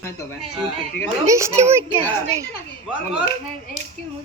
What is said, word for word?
distributor বল বল